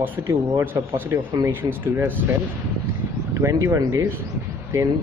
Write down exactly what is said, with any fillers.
positive words or positive affirmations to yourself, twenty-one days, then